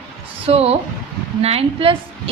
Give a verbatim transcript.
So nine plus